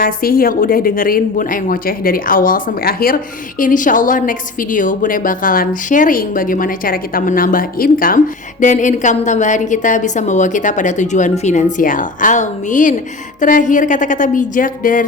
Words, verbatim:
kasih yang udah dengerin Bun Ay ngoceh dari awal sampai akhir. Insya Allah next video Bun Ay bakalan sharing bagaimana cara kita menambah income, dan income tambahan kita bisa membawa kita pada tujuan finansial. Amin. Terakhir, kata-kata bijak dari